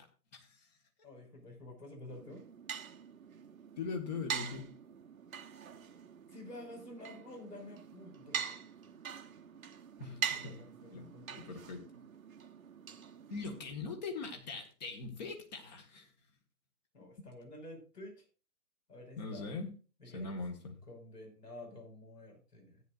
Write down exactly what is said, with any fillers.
Oh, एक minute एक वापस बजाते हो दिले दो si va sulla ronda mi appunto perfecto lo que no te mata te infecta. Oh, está buena la de Twitch. A ver, no sé, cena monster condenado a muerte.